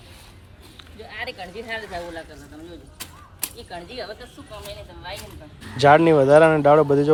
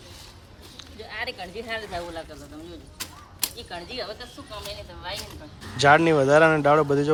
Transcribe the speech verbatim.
જો આરે કણજી સારે જાય ઓલા કરતા તમે જોજો એ કણજી હવે કશું કામ નહીં તમે વાઈ નહીં પણ ઝાડની વધારાના ડાળો બધી